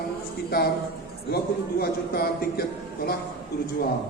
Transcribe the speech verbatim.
Sekitar dua puluh dua juta tiket telah terjual.